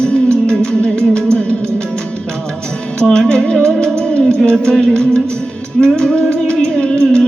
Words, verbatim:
പഴയൊരു ഗസലിൻ നിർവൃതിയല്ല